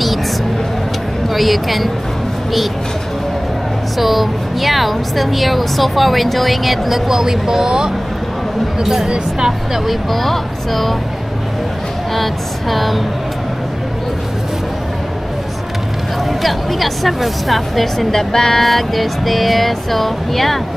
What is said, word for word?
seats where you can eat. So yeah, we're still here. So far we're enjoying it. Look what we bought. Look at the stuff that we bought. So that's um we got we got several stuff. There's in the bag, there's there. So yeah.